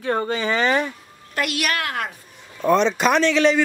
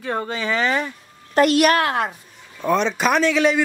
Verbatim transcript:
हो गए हैं तैयार और खाने के लिए भी